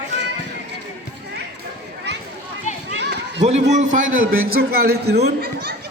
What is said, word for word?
Volleyball final Bangkok kali tinun